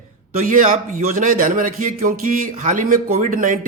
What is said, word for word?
तो ये आप योजनाएं ध्यान में रखिए, क्योंकि हाल ही में कोविड नाइन्टीन